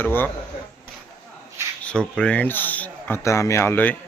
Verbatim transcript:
सर्व. So friends, आता आम्ही आलोय